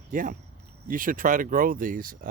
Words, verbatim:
yeah, you should try to grow these.